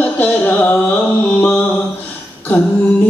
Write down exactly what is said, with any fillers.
కన్ని